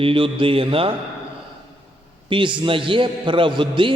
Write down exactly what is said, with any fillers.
людина пізнає правдивість